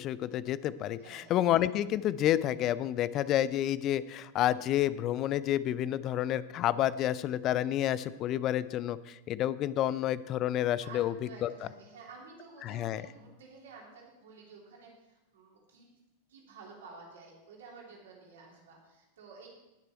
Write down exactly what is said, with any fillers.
সৈকতে যেতে পারি। এবং অনেকেই কিন্তু যেয়ে থাকে এবং দেখা যায় যে এই যে আ যে ভ্রমণে যে বিভিন্ন ধরনের খাবার যে আসলে তারা নিয়ে আসে পরিবারের জন্য, এটাও কিন্তু অন্য এক ধরনের আসলে আচ্ছা, অভিজ্ঞতা। থাকে। হ্যাঁ, আমি তো হচ্ছে হ্যাঁ। যেখানে ঘুরতে গেলে আমি তাকে বলি যে ওখানে উম কি, কি ভালো পাওয়া যায় ওইটা আমার জন্য নিয়ে আসবা। তো এই